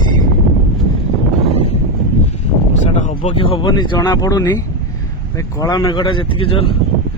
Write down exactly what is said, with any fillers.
ବର୍ଷାଟା ହବ କି ହବନି ଜଣା ପଡୁନି। କଳା ମେଘଟା ଯେତିକି ଜୋର